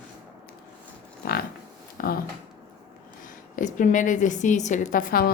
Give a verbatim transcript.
tá? Ó. Esse primeiro exercício, ele tá falando